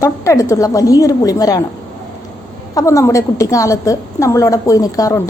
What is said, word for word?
തൊട്ടടുത്തുള്ള വലിയൊരു പുളിമരമാണ്. അപ്പോൾ നമ്മുടെ കുട്ടിക്കാലത്ത് നമ്മളവിടെ പോയി നിൽക്കാറുണ്ട്.